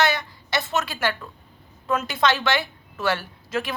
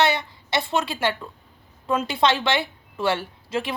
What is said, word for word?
आया, F four कितना है ट्वेंटी फाइव बाई ट्वेल्व जो कि